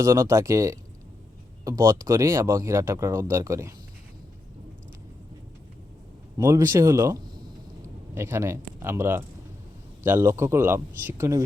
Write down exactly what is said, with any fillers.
যেন তাকে বধ করি এবং হীরাটকরা উদ্ধার করি। মূল বিষয় হলো এখানে আমরা যা লক্ষ্য করলাম শিক্ষণীয়